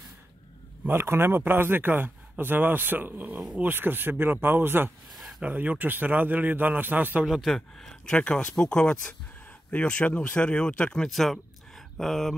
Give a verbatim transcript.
Marko, nema praznika, za vas Uskrs je bila pauza, juče ste radili, danas nastavljate, čeka vas Pukovac, još jedna u seriji utakmica.